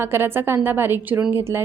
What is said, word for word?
आकाराचा कांदा बारीक चिरून घेतला आहे.